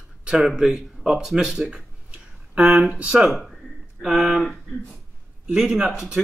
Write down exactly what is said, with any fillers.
terribly optimistic. And so, um, leading up to two